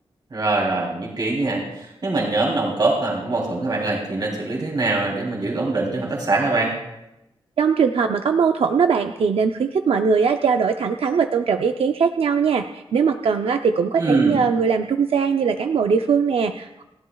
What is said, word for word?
Rồi, rồi, nhất trí nha. Nếu mà nhóm nòng cốt là có mâu thuẫn các bạn ơi, thì nên xử lý thế nào để mà giữ ổn định cho hợp tác xã các bạn? Trong trường hợp mà có mâu thuẫn đó bạn thì nên khuyến khích mọi người á, trao đổi thẳng thắn và tôn trọng ý kiến khác nhau nha. Nếu mà cần á, thì cũng có thể Ừm, nhờ người làm trung gian như là cán bộ địa phương nè,